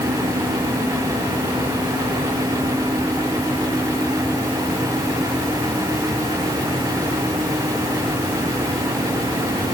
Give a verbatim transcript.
(no speech)